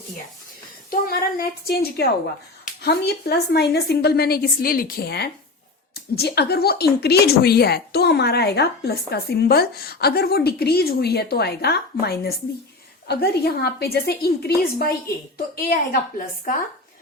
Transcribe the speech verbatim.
होती है। तो हमारा नेट चेंज क्या होगा, हम ये प्लस माइनस सिंबल मैंने इसलिए लिखे हैं जी, अगर वो इंक्रीज हुई है तो हमारा आएगा प्लस का सिंबल, अगर वो डिक्रीज हुई है तो आएगा माइनस बी। अगर यहाँ पे जैसे इंक्रीज बाय ए तो ए आएगा प्लस का,